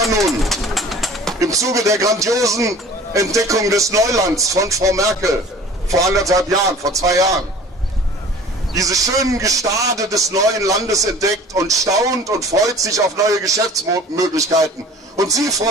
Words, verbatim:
Nun, im Zuge der grandiosen Entdeckung des Neulands von Frau Merkel vor anderthalb Jahren, vor zwei Jahren, diese schönen Gestade des neuen Landes entdeckt und staunt und freut sich auf neue Geschäftsmöglichkeiten. Und Sie, Frau